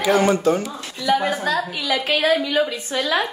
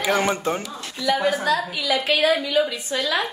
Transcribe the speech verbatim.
Queda un montón. La verdad y la caída de Milo Brizuela